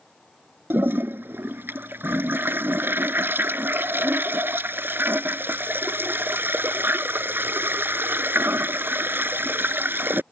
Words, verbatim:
(no speech)